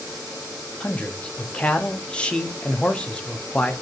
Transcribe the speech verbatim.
Hundreds of cattle, sheep, and horses were quite